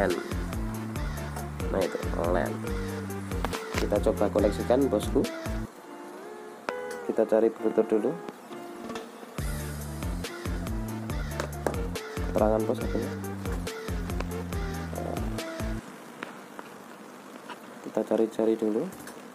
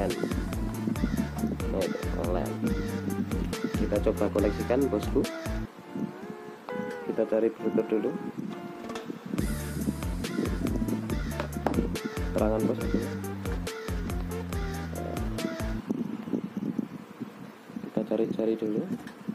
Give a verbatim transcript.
Nah itu land. Kita coba koleksikan bosku. Kita cari brutur dulu. Keterangan bos ini. Kita cari-cari dulu.